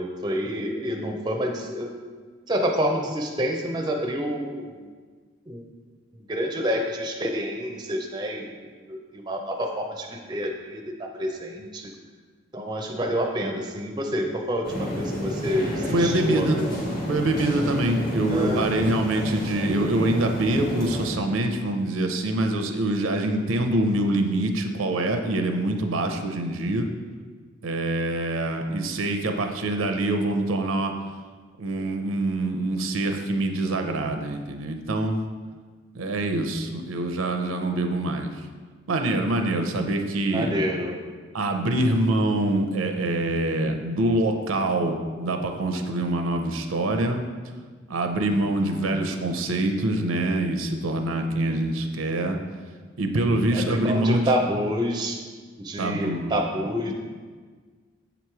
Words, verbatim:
Foi, não foi uma, de certa forma, desistência, mas abriu um grande leque de experiências, né? E, e uma nova forma de viver a vida e estar presente. Então, acho que valeu a pena, assim. E você, qual foi a última coisa que você... Foi a bebida, foi a bebida também. Eu, é. eu parei realmente de... Eu, eu ainda bebo socialmente, vamos dizer assim, mas eu, eu já entendo o meu limite, qual é, e ele é muito baixo hoje em dia. É, e sei que a partir dali eu vou me tornar um, um, um ser que me desagrada, entendeu? Então, é isso. Eu já, já não bebo mais. Maneiro, maneiro. Saber que... Maneiro. Abrir mão é, é, do local dá para construir uma nova história, abrir mão de velhos conceitos, né, e se tornar quem a gente quer, e pelo visto é, abrir mão de tabus, de tabus,